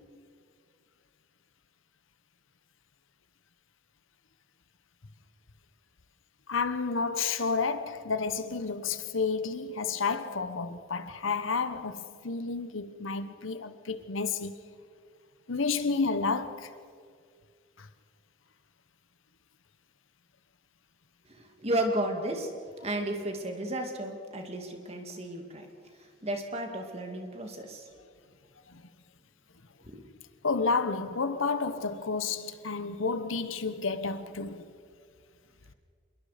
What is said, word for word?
I'm not sure yet. The recipe looks fairly straightforward, but I have a feeling it might be a bit messy. Wish me a luck. You have got this, and if it's a disaster, at least you can say you tried. That's part of learning process. Oh, lovely. What part of the coast and what did you get up to?